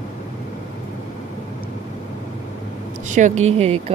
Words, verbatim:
Shuggy, here you go.